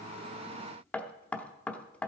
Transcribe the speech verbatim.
(no speech)